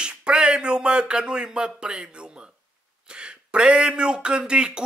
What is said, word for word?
Premiu, mă, că nu-i, mă, premiu, mă. Premiu când îi